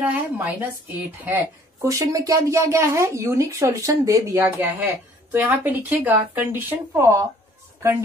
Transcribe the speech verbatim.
है minus eight है। Question में क्या दिया गया है, यूनिक सॉल्यूशन दे दिया गया है। तो यहाँ पे लिखेगा कंडीशन फॉर